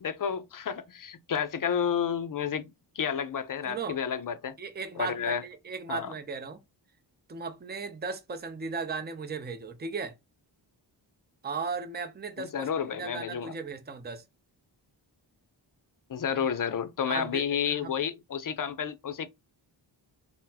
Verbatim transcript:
देखो classical music की अलग बात है, सुनो, रात की भी अलग बात है। ये एक बात पर मैं ए- एक बात मैं हाँ, कह रहा हूँ। तुम अपने दस पसंदीदा गाने मुझे भेजो, ठीक है? और मैं अपने दस जरूर भाई, पसंदीदा मैं गाना भेजूंगा। तुझे भेजता हूँ, दस। जरूर जरूर, तो मैं आज अभी भी, ही हाँ। वही उसी काम पे उसी